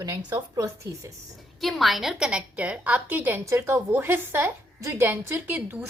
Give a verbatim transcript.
Components of prosthesis. कि minor connector आपके denture का वो हिस्सा है जो डेंचर के दूसरे